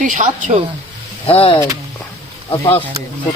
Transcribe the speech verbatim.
সাতশো হ্যাঁ আর পাঁচশো